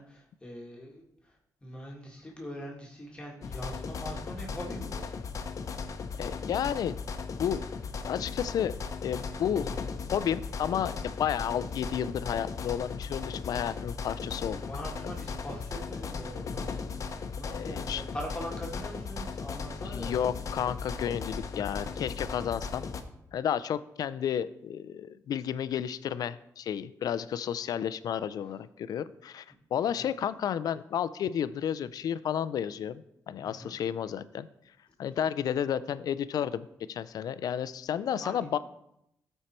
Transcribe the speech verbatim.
e, mühendislik öğrencisiyken yazma mazma ne hobi mi? E, Yani bu açıkçası e, bu hobim ama e, bayağı altı yedi yıldır hayatımda olan bir şey olduğu için bayağı hayatımın parçası oldu. Bana bundan hiç bahsetmedin. E, ş- Para falan kazanıyor musun? Anlatsana biraz. Yok kanka, gönüllülük yani. Keşke kazansam. Hani daha çok kendi e, bilgimi geliştirme şeyi. Birazcık da sosyalleşme aracı olarak görüyorum. Valla şey kanka, hani ben altı yedi yıldır yazıyorum. Şiir falan da yazıyorum. Hani asıl şeyim o zaten. Hani dergide de zaten editördüm geçen sene. Yani senden sana Hangi? ba-